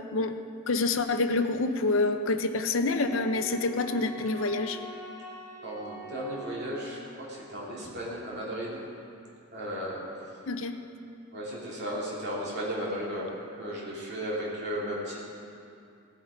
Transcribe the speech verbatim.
bon, que ce soit avec le groupe ou euh, côté personnel, euh, mais c'était quoi ton dernier voyage? Alors, mon dernier voyage, je crois que c'était en Espagne, à Madrid. Euh, Ok. ouais, c'était ça, c'était en Espagne, à Madrid. Ouais. Euh, je l'ai fait avec euh, ma petite